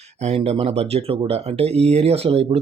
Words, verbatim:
and మన బడ్జెట్లో కూడా అంటే ఈ ఏరియాస్లలో ఇప్పుడు